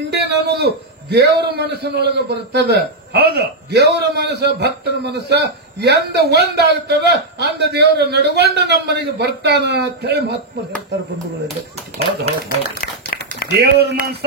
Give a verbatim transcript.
ಅನ್ನೋದು ದೇವರ ಮನಸ್ಸಿನೊಳಗೆ ಬರ್ತದ. ಹೌದು, ದೇವರ ಮನಸ್ಸ ಭಕ್ತರ ಮನಸ್ಸ ಎಂದ ಒಂದಾಗ್ತದ ಅಂದ ದೇವರ ನಡುಗೊಂಡು ನಮ್ಮ ಮನೆಗೆ ಬರ್ತಾನ ಅಂತ ಹೇಳಿ ಮಹಾತ್ಮರು ಹೇಳ್ತಾರೆ ಬಂಧುಗಳೆಲ್ಲ. ಹೌದು ಹೌದು ಹೌದು, ದೇವರ ಮನಸ್ಸ